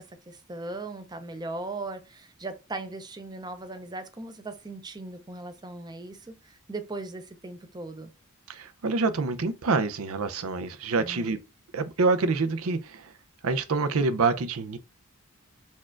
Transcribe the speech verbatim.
essa questão? Tá melhor? Já tá investindo em novas amizades? Como você tá se sentindo com relação a isso, depois desse tempo todo? Olha, eu já tô muito em paz em relação a isso. Já Sim. tive eh, eu acredito que a gente toma aquele baque de ini